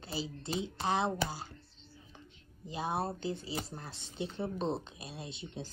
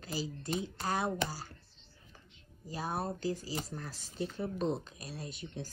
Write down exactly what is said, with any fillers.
a D I Y. Y'all, this is my sticker book, and as you can